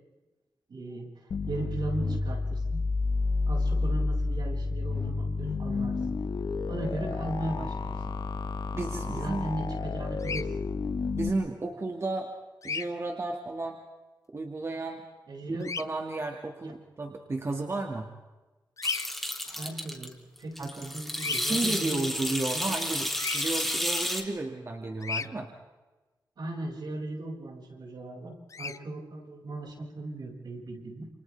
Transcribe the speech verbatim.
e, geri planını çıkartırsın. Az çok oranın nasıl bir yerleşim yeri olduğunu anlarsın. Ona göre kazmaya başlarsın. Biz zaten ne çıkacağını bilirsin. Bizim okulda jeoradar falan uygulayan uygulanan yer okulda bir kazı var mı? Herkese. Kim geliyor uyguluyor onu? Hangi jeoloji bölümünden geliyorlar değil mi? Aynen, jeolojide uzmanlaşan hocalar var. Arkeologdan uzmanlaşan tanımıyorum benim bildiğim.